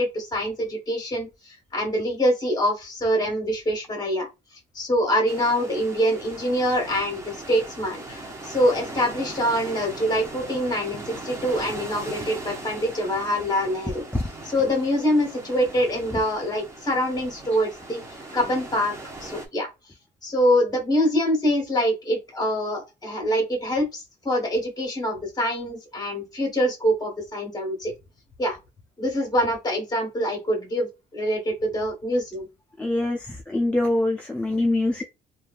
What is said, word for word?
to science education and the legacy of Sir M. Vishveshwaraya, so a renowned Indian engineer and the statesman. So established on uh, July fourteenth, nineteen sixty-two and inaugurated by Pandit Jawaharlal Nehru. So the museum is situated in the like surroundings towards the Kaban Park. So yeah, so the museum says like it uh h- like it helps for the education of the science and future scope of the science, I would say. Yeah, this is one of the example I could give related to the museum. Yes, India holds many music